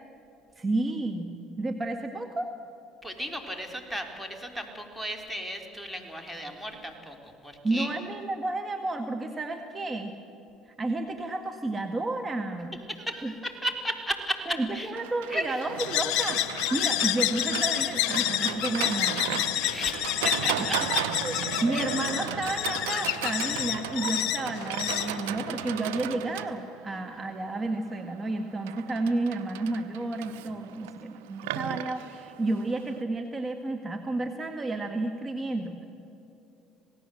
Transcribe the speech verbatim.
Sí, ¿te parece poco? Pues digo, por eso, ta- por eso tampoco este es tu lenguaje de amor tampoco, No es mi porque lenguaje de amor, porque ¿sabes qué? Hay gente que es atosigadora. Hay gente que es atosigadora, loca. Mira, yo pensé que la gente, ay, pobrecito mi hermano. Mi hermano estaba en la casa, Lina, y yo estaba al lado de él, ¿no? Porque yo había llegado a, allá a Venezuela, ¿no? Y entonces estaban mis hermanos mayores y todo, y no sé qué más. Y estaba al lado, y yo veía que él tenía el teléfono y estaba conversando y a la vez escribiendo.